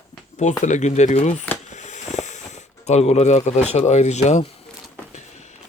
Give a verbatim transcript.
postayla gönderiyoruz. Kargoları arkadaşlar ayrıca.